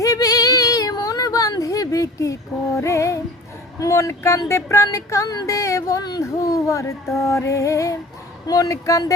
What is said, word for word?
মন বাঁধিবি কি করে, মন কান্দে প্রাণ কান্দে বন্ধু আর তরে, মন কান্দে